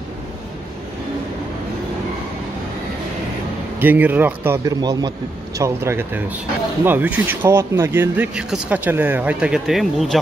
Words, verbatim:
кеңирирээк да бир маалымат чагылдыра кетебиз. Мына үчүнчү кабатына келдик. Кыскача эле айта кетейин, бул